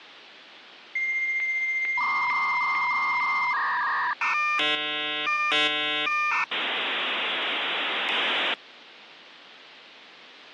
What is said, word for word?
(no speech)